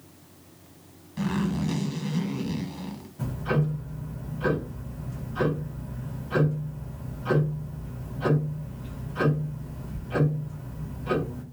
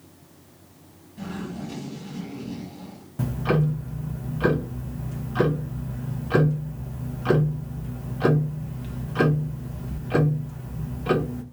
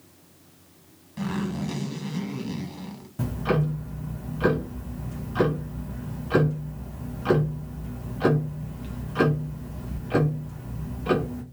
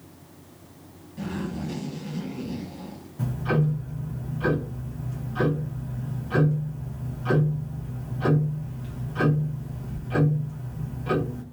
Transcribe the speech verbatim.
(no speech)